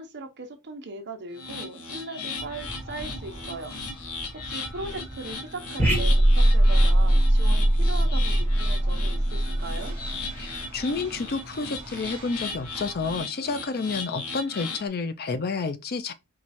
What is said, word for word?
자연스럽게 소통 기회가 늘고 신뢰도 쌓일, 쌓일 수 있어요. 혹시 프로젝트를 시작할 때 걱정되거나 지원이 필요하다고 느끼는 점이 있으신가요? 주민 주도 프로젝트를 해본 적이 없어서 시작하려면 어떤 절차를 밟아야 할지 잘